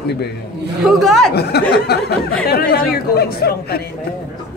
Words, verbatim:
Ni Bea. Oh God! Pero now you're going strong pa rin.